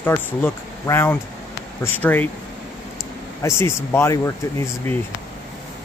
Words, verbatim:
starts to look round or straight. I see some body work that needs to be